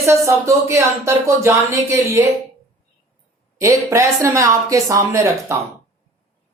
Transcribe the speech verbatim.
शब्दों के अंतर को जानने के लिए एक प्रश्न मैं आपके सामने रखता हूं।